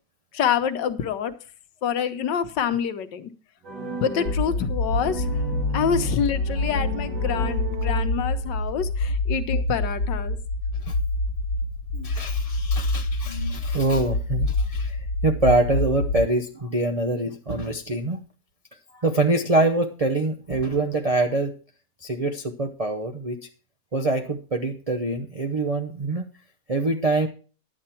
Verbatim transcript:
traveled abroad for a you know family wedding. But the truth was, I was literally at my grand grandma's house eating parathas. Oh, yeah, paratas over Paris day another is honestly, no. The funniest lie was telling everyone that I had a secret superpower, which was I could predict the rain. Everyone, you know, every time